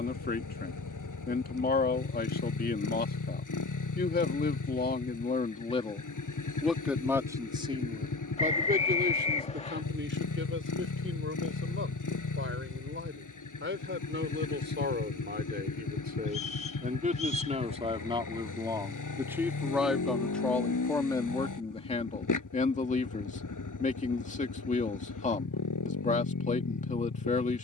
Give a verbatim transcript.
on a freight train. Then tomorrow I shall be in Moscow. You have lived long and learned little, looked at much and seen little. By the regulations, the company should give us fifteen rubles a month for firing and lighting. I've had no little sorrow in my day, he would say, and goodness knows I have not lived long. The chief arrived on a trolley, four men working the handle and the levers, making the six wheels hum, his brass plate until it fairly